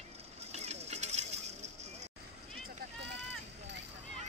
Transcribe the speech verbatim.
Csak akkor meg kicsit